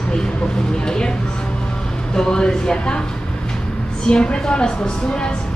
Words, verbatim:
un poco muy abiertos. Todo desde acá. Siempre todas las posturas